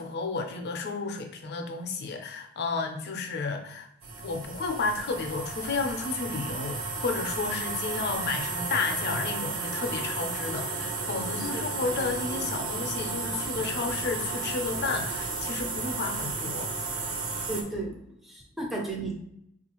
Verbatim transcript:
符合我这个收入水平的东西，嗯、就是我不会花特别多，除非要是出去旅游，或者说是今要买什么大件儿那种会特别超支的。否则生活的那些小东西，就是去个超市去吃个饭，其实不会花很多。对对，那感觉你